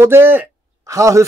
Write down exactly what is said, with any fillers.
で、ハーフ